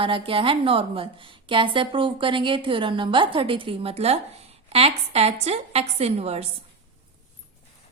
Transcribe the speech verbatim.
हमारा क्या है, नॉर्मल। कैसे प्रूव करेंगे, थ्योरम नंबर थर्टी थ्री, मतलब एक्स एच एक्स इनवर्स।